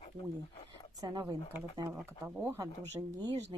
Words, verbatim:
Хуї. Це новинка лютневого каталога, дуже ніжний.